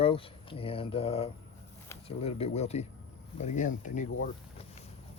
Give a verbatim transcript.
growth, and uh, it's a little bit wilty, but again, they need water.